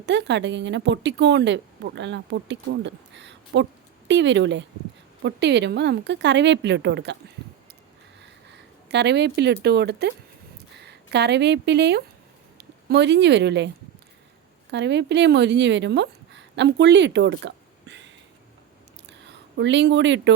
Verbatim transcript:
കടുക് ഇങ്ങനെ പൊട്ടിക്കൊണ്ട് അല്ല പൊട്ടിക്കൊണ്ട് പൊട്ടി വരൂലേ, പൊട്ടി വരുമ്പോൾ നമുക്ക് കറിവേപ്പില ഇട്ട് കൊടുക്കാം. കറിവേപ്പില ഇട്ട് കൊടുത്ത് കറിവേപ്പിലയും മൊരിഞ്ഞ് വരൂലേ, കറിവേപ്പിലയും മൊരിഞ്ഞ് വരുമ്പം നമുക്ക് ഉള്ളി ഇട്ട് കൊടുക്കാം. ഉള്ളിയും കൂടി ഇട്ട്